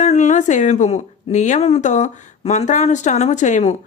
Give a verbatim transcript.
సేవింపుము, నియమముతో మంత్రానుష్ఠానము చేయము.